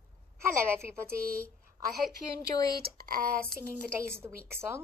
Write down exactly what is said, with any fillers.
Hello everybody, I hope you enjoyed uh, singing the Days of the Week song.